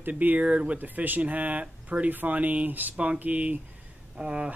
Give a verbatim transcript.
The beard with the fishing hat, pretty funny, spunky. Uh,